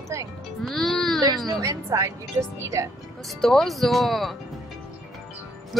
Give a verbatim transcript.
thing. Mm. There's no inside. You just eat it. Gostoso.